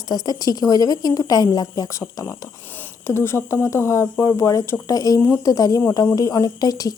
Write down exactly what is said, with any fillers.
আস্তে আস্তে ঠিক হয়ে যাবে, কিন্তু টাইম লাগবে এক সপ্তাহ মতো। তো দু সপ্তাহ মতো হওয়ার পর বরের চোখটা এই মুহূর্তে দাঁড়িয়ে মোটামুটি অনেকটাই ঠিক